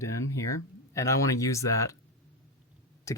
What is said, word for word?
in here, and I want to use that to